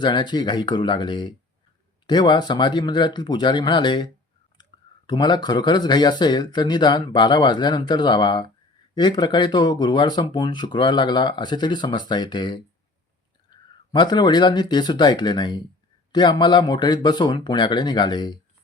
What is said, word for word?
जाण्याची घाई करू लागले. तेव्हा समाधी मंदिरातील पुजारी म्हणाले, तुम्हाला खरोखरच घाई असेल तर निदान बारा वाजल्यानंतर जावा. एक प्रकारे तो गुरुवार संपून शुक्रवार लागला असे तरी समजता येते. मात्र वडिलांनी ते सुद्धा ऐकले नाही. ते आम्हाला मोटारीत बसवून पुण्याकडे निघाले.